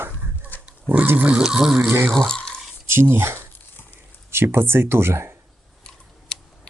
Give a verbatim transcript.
Вроді вивів я його чи ні. Чи по цей теж.